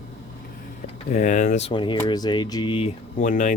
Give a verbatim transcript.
And this one here is A G one nine